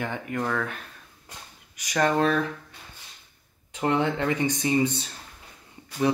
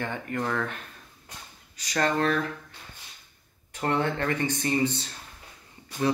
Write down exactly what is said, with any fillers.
Got your shower, toilet, everything seems